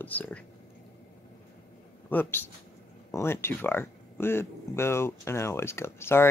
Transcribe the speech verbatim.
Sir. Whoops. I went too far. Whoop, bow, and I always go. Sorry.